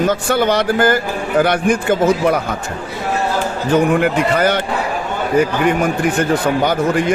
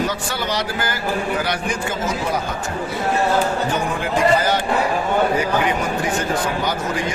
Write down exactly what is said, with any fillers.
नक्सलवाद में राजनीति का बहुत बड़ा हाथ है, जो उन्होंने दिखाया। एक गृह मंत्री से जो संवाद हो रही है